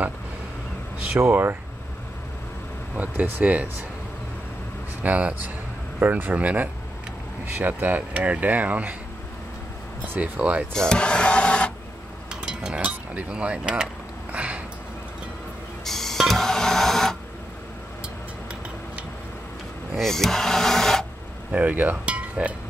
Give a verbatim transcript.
Not sure what this is. So now let's burn for a minute. Shut that air down. Let's see if it lights up. And that's not even lighting up. Maybe. There we go. Okay.